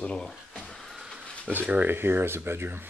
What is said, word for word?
Little, this area here is a bedroom.